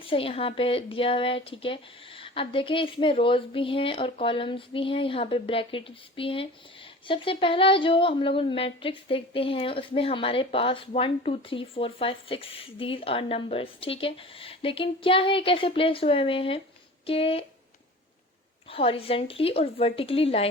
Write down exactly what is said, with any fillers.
से यहाँ पे दिया हुआ है, ठीक है। आप देखें इसमें रोज़ भी हैं और कॉलम्स भी हैं, यहाँ पे ब्रैकेट्स भी हैं। सबसे पहला जो हम लोग मैट्रिक्स देखते हैं उसमें हमारे पास one two three four five six these are numbers, ठीक है। लेकिन क्या है, कैसे प्लेस हुए हुए हैं कि हॉरिजेंटली और वर्टिकली लाइन